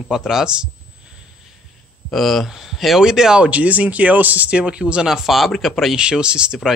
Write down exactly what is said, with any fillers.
tempo atrás. Uh, é o ideal, dizem que é o sistema que usa na fábrica para encher o sistema,